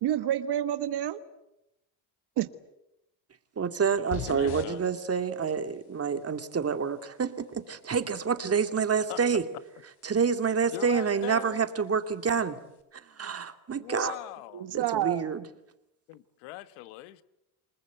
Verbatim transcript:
You're a great grandmother now? What's that? I'm sorry. What did you guys say? I my I'm still at work. Hey, guess what? Today's my last day. Today is my last day, and I never have to work again. My God, wow. That's weird. Congratulations.